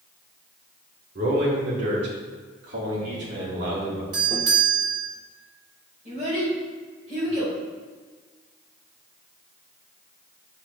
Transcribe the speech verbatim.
Rolling in the dirt, calling each man loudly by. You ready? Here we go.